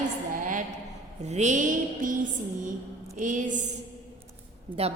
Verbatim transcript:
that ray P C is the